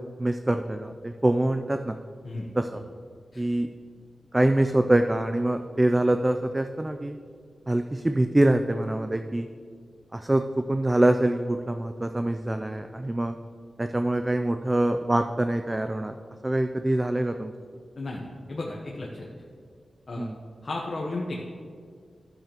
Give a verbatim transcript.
Miss करतोय का? ते फोमो म्हणतात ना, तसं, की काही मिस होतंय का? आणि मग ते झालं तर असं ते असतं ना, की हलकीशी भीती राहते मनामध्ये, की असं चुकून झालं असेल, की कुठला महत्त्वाचा मिस झालाय आणि मग त्याच्यामुळे काही मोठं वाद तर नाही तयार होणार. असं काही कधी झालंय का तुमच्यासोबत? नाही. हे बघा एक लक्षात घ्या. अ, हं. हा प्रॉब्लेम टिकतो.